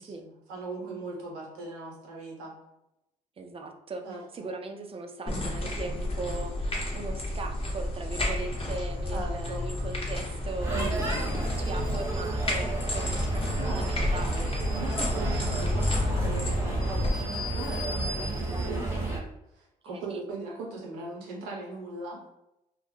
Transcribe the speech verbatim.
Sì, fanno comunque molto parte della nostra vita. Esatto. Certo. Sicuramente sono stati anche un po' "uno scacco" tra virgolette Certo. nel il contesto che ci ha formato fondamentale. Con quello che poi ti racconto sembra non c'entrare nulla